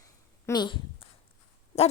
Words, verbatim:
me.